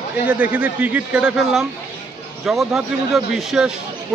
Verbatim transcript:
এই যে দেখি টিকিট কেটে ফেললাম। জগদ্ধাত্রী পুজো বিশেষ